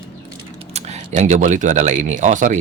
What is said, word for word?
Yang jebol itu adalah ini. Oh sorry,